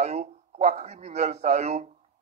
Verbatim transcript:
yo, trois criminels ça yo